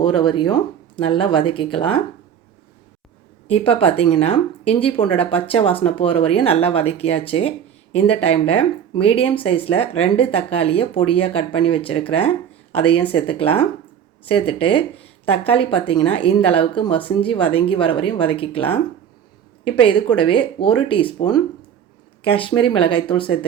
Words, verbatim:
ஊற வரையும் நல்லா வதக்கிக்கலாம். இப்போ பார்த்திங்கன்னா இஞ்சி பூண்டோட பச்சை வாசனை போகிற வரையும் நல்லா வதக்கியாச்சு. இந்த டைமில் மீடியம் சைஸில் ரெண்டு தக்காளியை பொடியாக கட் பண்ணி வச்சுருக்கிறேன், அதையும் சேர்த்துக்கலாம். சேர்த்துட்டு தக்காளி பார்த்திங்கன்னா இந்த அளவுக்கு மசிஞ்சு வதங்கி வர வரையும் வதக்கிக்கலாம். இப்போ இது கூடவே ஒரு டீஸ்பூன் காஷ்மீரி மிளகாய்த்தூள் சேர்த்து